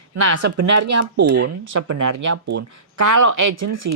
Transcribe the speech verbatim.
Nah, sebenarnya pun, sebenarnya pun kalau agensi